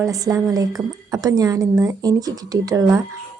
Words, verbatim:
അസ്സലാമു അലൈക്കും. അപ്പം ഞാനിന്ന് എനിക്ക് കിട്ടിയിട്ടുള്ള